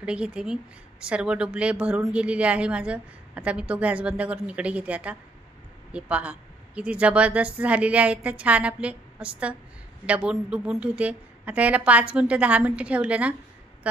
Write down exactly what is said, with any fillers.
इकडे घेते मी सर्व डुबले भरून गेलेले आहे माझं. आता मी तो गॅस बंद करून इकडे घेते. आता हे पहा किती जबरदस्त झालेले आहेत ना, छान आपले मस्त डबून डुबून ठेवते. आता याला पाच मिनटं दहा मिनटं ठेवले ना